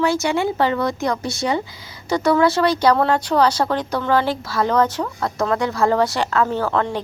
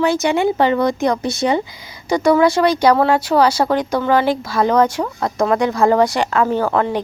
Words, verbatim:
My channel Parvati official. তো তোমরা সবাই কেমন আছো? আশা করি তোমরা অনেক ভালো আছো, আর তোমাদের ভালোবাসায় আমিও অনেক